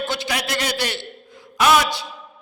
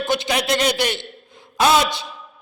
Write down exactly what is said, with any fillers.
कुछ कहते गए थे। आज